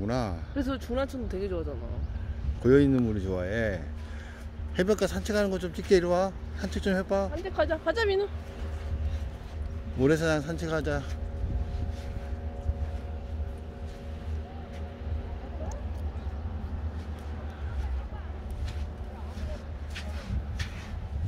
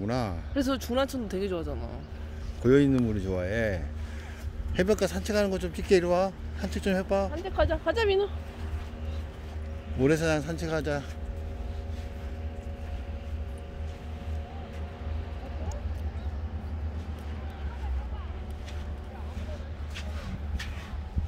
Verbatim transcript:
구나. 그래서 중랑천도 되게 좋아하잖아. 고여있는 물을 좋아해. 해변가 산책하는 거 좀 찍게. 이리 와. 산책 좀 해봐. 산책하자. 가자 민우. 모래사장 산책하자.